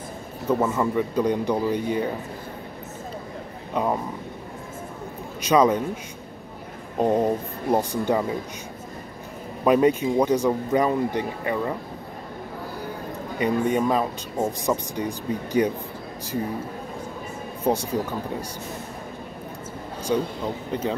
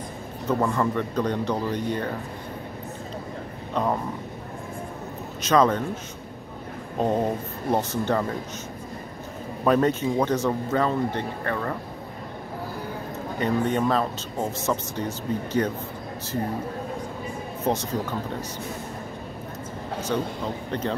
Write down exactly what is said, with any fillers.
the one hundred billion dollars a year um, challenge of loss and damage by making what is a rounding error in the amount of subsidies we give to fossil fuel companies. So, well, again,